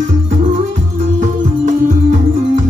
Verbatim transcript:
(no speech)